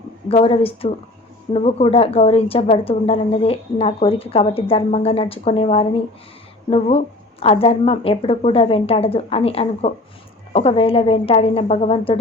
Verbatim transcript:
గౌరవిస్తూ నువ్వు కూడా గౌరవించబడుతూ ఉండాలన్నదే నా కోరిక. కాబట్టి ధర్మంగా నడుచుకునే వారిని నువ్వు అధర్మం ఎప్పుడు కూడా వెంటాడదు అని అనుకో. ఒకవేళ వెంటాడిన భగవంతుడు